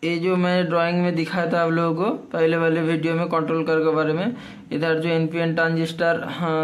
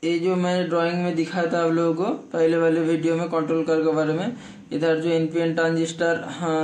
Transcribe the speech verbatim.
ये जो मैंने ड्राइंग में दिखाया था आप लोगों को पहले वाले वीडियो में कंट्रोल कर के बारे में, इधर जो एनपीएन ट्रांजिस्टर हाँ